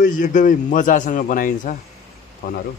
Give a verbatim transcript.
एकदमै मजासँग बनाइन्छ फोनहरू।